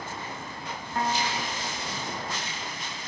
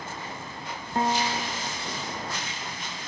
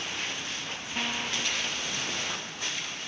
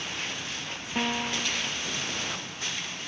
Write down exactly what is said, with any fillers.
(no speech)